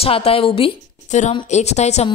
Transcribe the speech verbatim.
अच्छा आता है वो भी। फिर हम एक चौथाई चम्मच